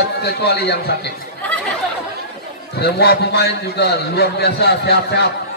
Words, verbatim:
kecuali yang sakit. Semua pemain juga luar biasa sehat-sehat.